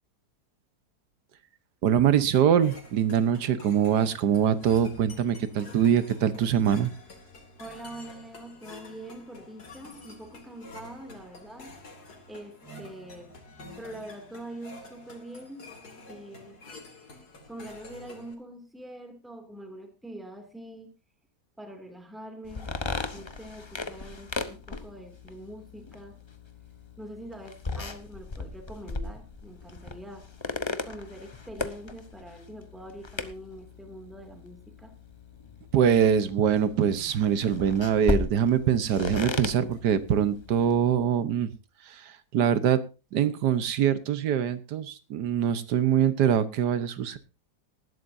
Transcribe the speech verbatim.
Hola Marisol, linda noche, ¿cómo vas? ¿Cómo va todo? Cuéntame qué tal tu día, qué tal tu semana. Hola, hola Leo, todo bien, por dicha, un poco cansada, la verdad, este, pero la verdad todo ha ido súper bien, eh, con ganas de ir a algún concierto o como alguna actividad así para relajarme, no sé, escuchar un poco de, de música, no sé si sabes algo, me lo puedes recomendar, me encantaría conocer experiencias para ver si me puedo abrir también en este mundo de la música. Pues bueno, pues Marisol, ven a ver, déjame pensar, déjame pensar porque de pronto, mm, la verdad, en conciertos y eventos no estoy muy enterado que vaya a suceder.